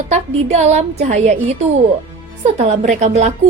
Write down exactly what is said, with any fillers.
terletak di dalam cahaya itu. Setelah mereka melakukan